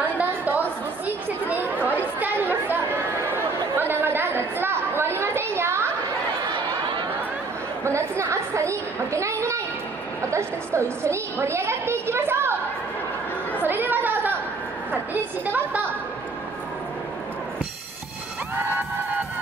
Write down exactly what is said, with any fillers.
だんだんと涼しい季節に変わりつつありますが、まだまだ夏は終わりませんよ。真夏の暑さに負けない未来、私たちと一緒に盛り上がっていきましょう。それではどうぞ、勝手にシートバット。